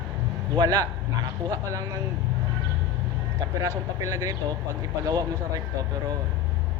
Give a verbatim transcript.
Wala, nakakuha ka lang ng kapirasong papel na ganito pag ipagawa mo sa recto, pero